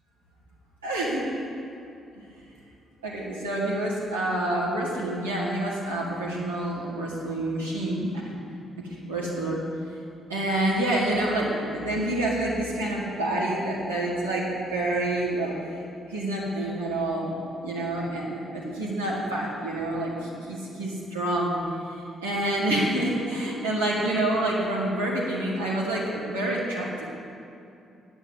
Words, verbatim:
Okay, so he was uh wrestling. Yeah, he was a professional wrestling machine. Okay, wrestler. And yeah, you know, like then he has like this kind of body that, that is like very like he's not thin at all, you know, and but he's not fat, you know, like he- he's he's strong. And and like, you know, like from the very beginning I was like very attracted